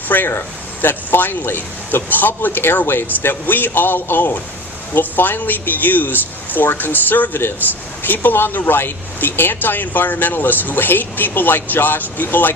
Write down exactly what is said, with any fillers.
prayer that finally the public airwaves that we all own will finally be used for conservatives, people on the right, the anti-environmentalists who hate people like Josh, people like